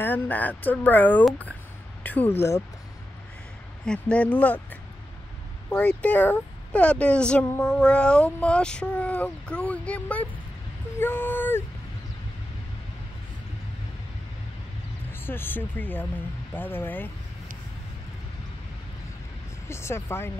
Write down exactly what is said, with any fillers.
And that's a rogue tulip. And then look, right there, that is a morel mushroom growing in my yard. This is super yummy, by the way. It's a fine